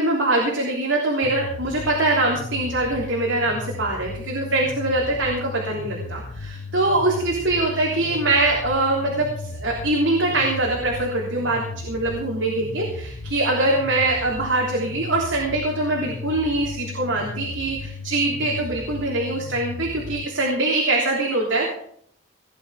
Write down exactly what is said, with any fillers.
मैं बाहर भी चली गई ना तो मेरा मुझे पता है आराम से तीन चार घंटे मेरे आराम से पार है, क्योंकि फ्रेंड्स के साथ जाते हैं टाइम का पता नहीं लगता। तो उस केस पे ये होता है कि मैं अ, मतलब इवनिंग का टाइम ज़्यादा प्रेफर करती हूँ बाहर च- मतलब घूमने के लिए, कि अगर मैं अ, बाहर चली गई। और संडे को तो मैं बिल्कुल नहीं इस चीज़ को मानती कि चीट डे तो बिल्कुल भी नहीं उस टाइम पे, क्योंकि संडे एक ऐसा दिन होता है